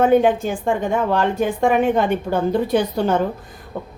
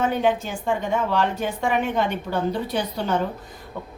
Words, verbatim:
వాళ్ళు ఇలా చేస్తారు కదా, వాళ్ళు చేస్తారనే కాదు, ఇప్పుడు అందరూ చేస్తున్నారు.